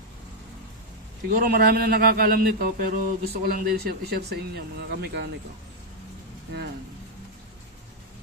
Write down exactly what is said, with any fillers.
Siguro marami na nakakalam nito, pero gusto ko lang din i-share sa inyo mga ka-mekaniko. Yan.